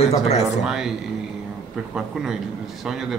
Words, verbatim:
Ormai per qualcuno il sogno del